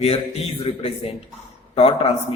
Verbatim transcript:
where T is represent torque transmission